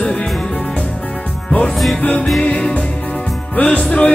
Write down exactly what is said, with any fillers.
Porții când vin, îți